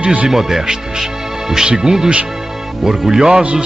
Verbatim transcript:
e modestos. Os segundos, orgulhosos